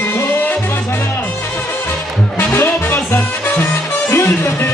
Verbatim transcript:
No pasa nada. No pasa. Suéltate.